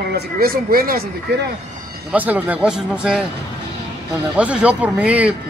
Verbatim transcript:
Las seguridades son buenas, donde quiera. Nomás que los negocios, no sé. Los negocios yo por mí